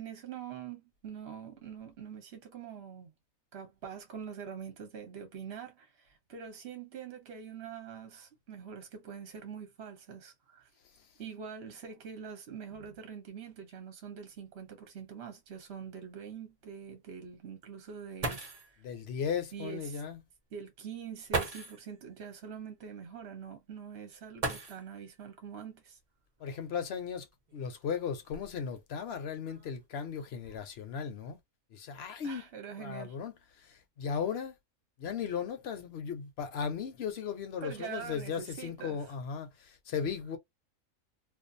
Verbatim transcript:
En eso no, no, no, no me siento como capaz con las herramientas de, de opinar, pero sí entiendo que hay unas mejoras que pueden ser muy falsas. Igual sé que las mejoras de rendimiento ya no son del cincuenta por ciento más, ya son del veinte, del incluso del Del diez pone diez, ya. del quince, sí, por ciento, ya solamente mejora, no, no es algo tan abismal como antes. Por ejemplo, hace años los juegos, cómo se notaba realmente el cambio generacional, ¿no? Dice, ay, Era genial. cabrón. Y ahora ya ni lo notas. Yo- pa- a mí yo sigo viendo Pero los ya no juegos lo desde hace cinco, necesitas. ajá, se ve igu-